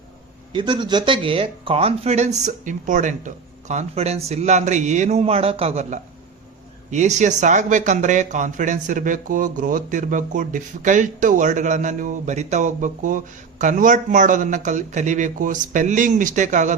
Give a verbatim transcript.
ಇದ್ರ ಜೊತೆಗೆ confidence important. Confidence ಇಲ್ಲ ಅಂದರೆ ಏನೂ ಮಾಡೋಕ್ಕಾಗಲ್ಲ. ಎ ಸಿ ಎಸ್ ಆಗಬೇಕಂದ್ರೆ ಕಾನ್ಫಿಡೆನ್ಸ್ ಇರಬೇಕು, ಗ್ರೋತ್ ಇರಬೇಕು, ಡಿಫಿಕಲ್ಟ್ ವರ್ಡ್ಗಳನ್ನು ನೀವು ಬರಿತಾ ಹೋಗ್ಬೇಕು, ಕನ್ವರ್ಟ್ ಮಾಡೋದನ್ನು ಕಲ್ ಕಲಿಬೇಕು, ಸ್ಪೆಲ್ಲಿಂಗ್ ಮಿಸ್ಟೇಕ್ ಆಗೋದು